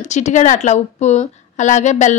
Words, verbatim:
చిటికెడు అట్లా ఉప్పు అలాగే బెల్లం